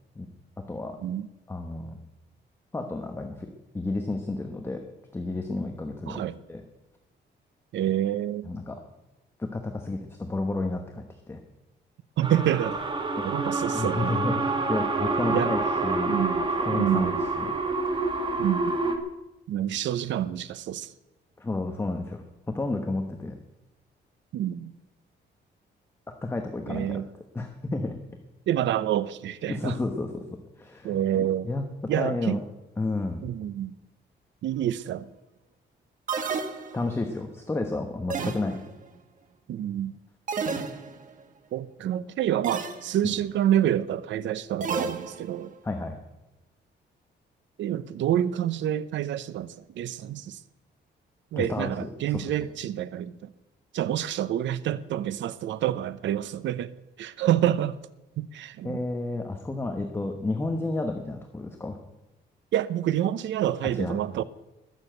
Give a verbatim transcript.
あとは、うん、あのパートナーがイギリスに住んでるので、ちょっとイギリスにもいっかげつぐらい行って、はい、えー、なんか物価高すぎてちょっとボロボロになって帰ってきてそうそう。いや、物価も高いし、気候も寒いし、うん、日照時間も短そうっす。そうそうなんですよ。ほとんど曇ってて、うん、あったかいとこ行かなきゃって、えー、でまた戻ってきてみたいな。そうそうそうそう。えー、やっぱいや、結構、うん、うん、いいですか？楽しいですよ。ストレスは全くない。うん、僕のタイはまあ数週間レベルだったら滞在してたことがあるんですけど、はいはい。今どういう感じで滞在してたんですか？ゲストハウスですか？え、だから現地で賃貸借りると。じゃあもしかしたら僕が行ったとゲストハウス泊まったことがありますよね。えー、あそこかな、えっと、日本人宿みたいなところですか？いや、僕、日本人宿はタイで泊まったこ